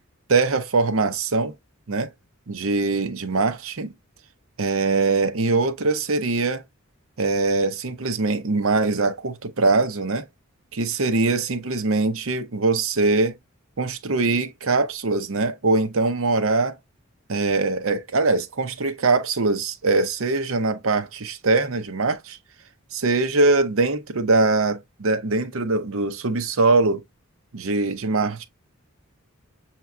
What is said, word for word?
terraformação, né, de, de Marte. É, e outra seria é, simplesmente mais a curto prazo, né? Que seria simplesmente você construir cápsulas, né? Ou então morar, é, é, aliás, construir cápsulas, é, seja na parte externa de Marte, seja dentro da, da- dentro do, do subsolo de, de Marte.